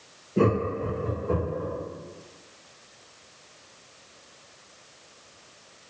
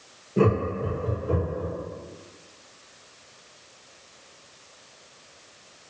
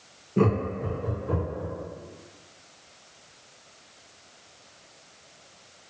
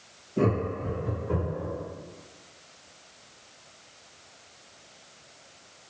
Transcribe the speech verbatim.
(no speech)